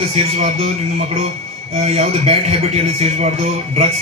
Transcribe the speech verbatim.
ಸೇರಿಸಬಾರ್ದು, ನಿಮ್ಮ ಮಕ್ಕಳು ಯಾವುದೇ ಬ್ಯಾಡ್ ಹ್ಯಾಬಿಟ್ ಅಲ್ಲಿ ಸೇರಿಸಬಾರ್ದು, ಡ್ರಗ್ಸ್